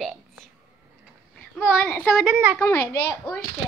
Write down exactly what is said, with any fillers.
Bun, să vedem dacă mai reușesc.